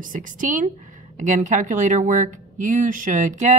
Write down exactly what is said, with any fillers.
sixteen. Again, calculator work, you should get